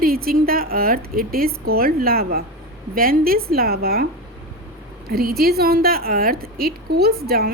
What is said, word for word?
reaching the earth, it is called lava. When this lava reaches on the earth, it cools down